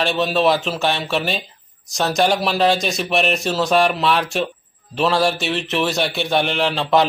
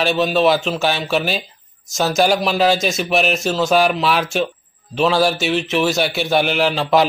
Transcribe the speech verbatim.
ताळेबंद वाचून कायम करणे। संचालक मंडळाच्या शिफारशीनुसार मार्च दोन हजार तेवीस चोवीस अखेर झालेला नफा